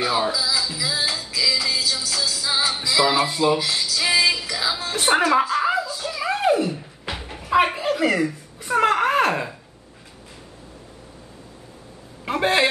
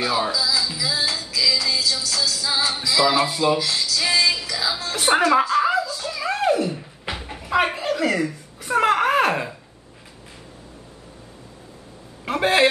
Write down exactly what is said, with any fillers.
hard. It's starting off slow. It's sun in my eye? What's going on? My goodness. What's in my eye? My bad.